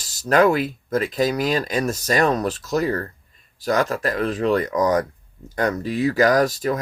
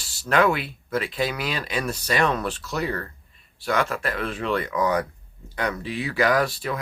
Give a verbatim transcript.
snowy, but it came in and the sound was clear. So I thought that was really odd. Um, do you guys still have